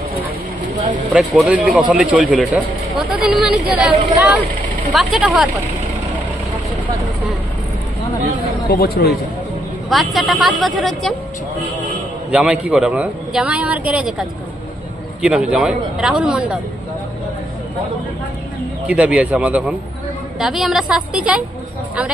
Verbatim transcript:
প্রায় কতদিন থেকে অশান্তি চলছিল এটা? কতদিন মানে বাচ্চাটা হওয়ার পর। কত বছর হয়েছে? বাচ্চাটা পাঁচ বছর হচ্ছে। জামাই কি করে আপনার? জামাই আমার গ্যারেজে কাজ করে। কি নাম জামাই? রাহুল মন্ডল। কি দাবি আছে আমাদের এখন? দাবি আমরা শাস্তি চাই। আমরা